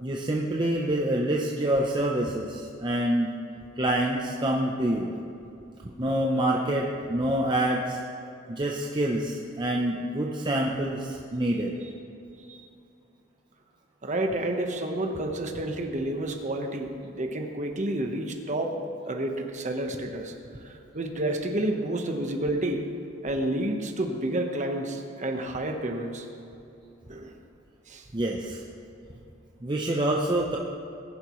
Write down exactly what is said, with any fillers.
You simply li- uh, list your services and clients come to you. No market, no ads, just skills and good samples needed. Right, and if someone consistently delivers quality, they can quickly reach top rated seller status, which drastically boosts the visibility and leads to bigger clients and higher payments. Yes. We should also